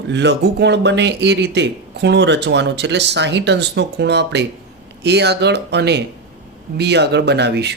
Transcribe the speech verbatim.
લઘુકોણ બને એ રીતે ખૂણો રચવાનો છે. એટલે સાહીઠ અંશનો ખૂણો આપણે એ આગળ અને બી આગળ બનાવીશું.